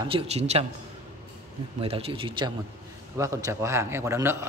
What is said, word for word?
tám triệu chín trăm, mười tám triệu chín trăm rồi. Các bác còn chả có hàng, em còn đang nợ